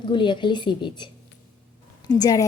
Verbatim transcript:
Guliakhali sea beach. যারা